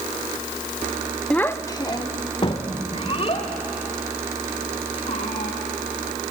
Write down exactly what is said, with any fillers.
Nothing.